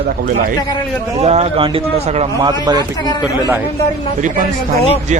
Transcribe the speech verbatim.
दाखवलेला आहे. या गांडीतला सगळा माज बऱ्यापैकी उतरलेला आहे. तरी पण स्थानिक जे